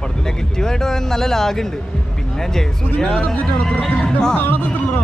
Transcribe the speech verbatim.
നെഗറ്റീവായിട്ട് നല്ല ലാഗുണ്ട്. പിന്നെ ജയസൂര്യ